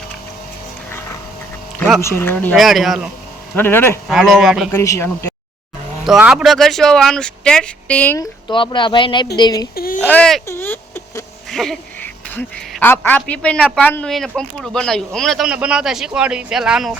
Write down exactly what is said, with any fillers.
ready હાલો ready ready હાલો આપણે કરીશું આનું તો આપણે કરશું આનું ટેસ્ટિંગ તો આપણે આ ભાઈને આપી દેવી આ આ પીપળના પાનનું એને પંપુડું બનાવ્યું હમણાં તમને બનાવતા શીખવાડ્યું પહેલા આનો